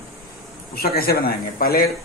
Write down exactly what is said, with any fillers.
उसका कैसे बनाएंगे? पहले